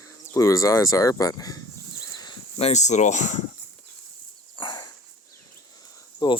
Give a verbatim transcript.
blue his eyes are, but nice little little